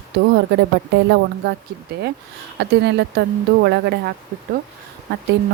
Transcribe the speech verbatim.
ಹೊರಗಡೆ ಬಟ್ಟೆ ಎಲ್ಲ ಒಣಗಾಕಿದ್ದೆ, ಅದನ್ನೆಲ್ಲ ತಂದು ಒಳಗಡೆ ಹಾಕಿಬಿಟ್ಟು ಮತ್ತು ಇನ್ನು